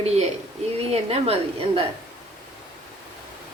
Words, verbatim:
റെഡിയായി. ഇനി തന്നെ മതി. എന്താ